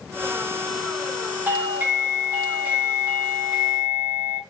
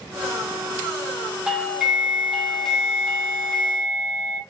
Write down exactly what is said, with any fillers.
(no speech)